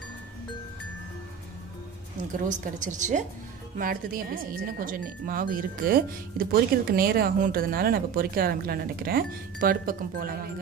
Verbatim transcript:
உங்களுக்கு ரோஸ் கிடச்சிருச்சு. நம்ம அடுத்தது எப்படி இன்னும் கொஞ்சம் மாவு இருக்குது. இது பொரிக்கிறதுக்கு நேரம் ஆகுன்றதுனால நான் இப்போ பொரிக்க ஆரம்பிக்கலாம்னு நினைக்கிறேன். இப்போ அடுப்பு பக்கம் போகலாம் வாங்க.